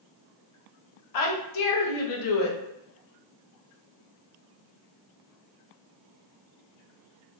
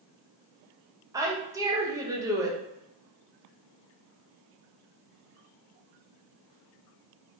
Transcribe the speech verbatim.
I dare you to do it.